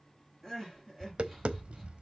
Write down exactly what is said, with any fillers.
(no speech)